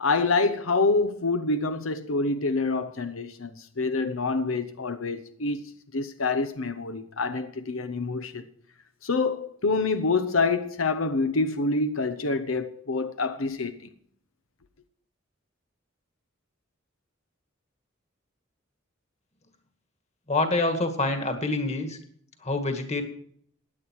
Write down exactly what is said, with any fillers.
I like how food becomes a storyteller of generations, whether non veg or veg. Each dish carries memory, identity, and emotion. So, to me, both sides have a beautifully cultured depth, both appreciating. What I also find appealing is how vegetarian